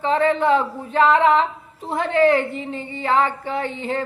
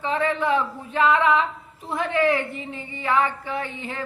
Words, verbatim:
करेला गुजारा तुहरे जिंदगी आ कई है